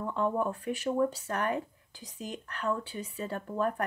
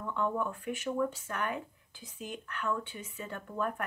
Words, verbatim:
on our official website to see how to set up Wi-Fi